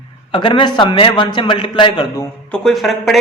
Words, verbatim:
अगर मैं सम में वन से मल्टीप्लाई कर दूं तो कोई फर्क पड़ेगा?